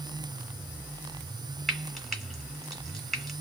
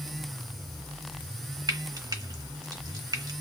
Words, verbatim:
(no speech)